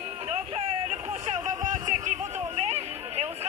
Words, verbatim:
Donc euh, le prochain, on va voir ceux qui vont tomber et on sera